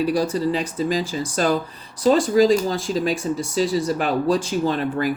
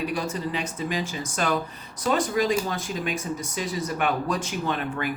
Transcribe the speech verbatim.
to go to the next dimension. So Source really wants you to make some decisions about what you want to bring